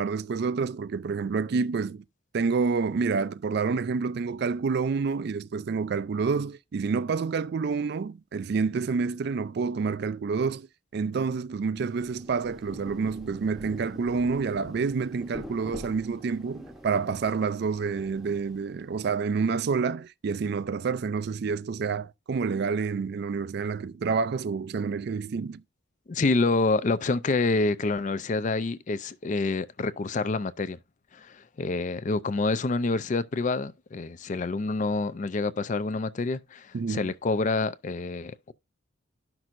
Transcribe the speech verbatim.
después de otras, porque por ejemplo aquí pues tengo, mira, por dar un ejemplo, tengo cálculo uno y después tengo cálculo dos, y si no paso cálculo uno, el siguiente semestre no puedo tomar cálculo dos. Entonces, pues muchas veces pasa que los alumnos pues meten cálculo uno y a la vez meten cálculo dos al mismo tiempo para pasar las dos de, de, de o sea, de en una sola y así no atrasarse. No sé si esto sea como legal en, en la universidad en la que tú trabajas o se maneje distinto. Sí, lo, la opción que, que la universidad da ahí es eh, recursar la materia. Eh, digo, como es una universidad privada, eh, si el alumno no, no llega a pasar alguna materia, se Ujú. le cobra eh,